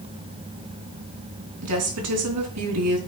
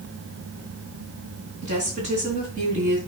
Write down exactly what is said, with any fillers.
Despotism of beauty